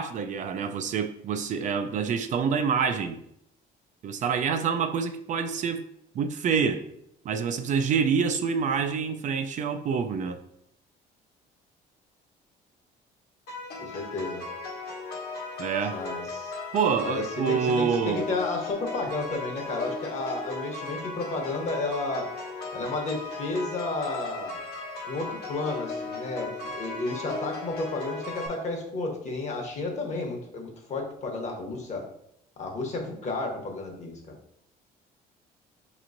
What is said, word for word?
da guerra, né? Você, você é da gestão da imagem. E você está na guerra, você está numa coisa que pode ser muito feia, mas você precisa gerir a sua imagem em frente ao povo, né? Com certeza. É. Mas... Pô, você o... tem, você tem que ter a sua propaganda também, né, cara? Eu acho que a, o investimento em propaganda, ela, ela é uma defesa em outro plano, assim, né? Eles te atacam com uma propaganda, você tem que atacar isso com outro. Que nem a China também é muito, é muito forte a propaganda da Rússia. A Rússia é vulgar a propaganda deles, cara.